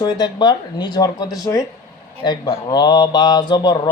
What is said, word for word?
সহিত একবার, নিজ হরকতের সহিত একবার। র বা জবর র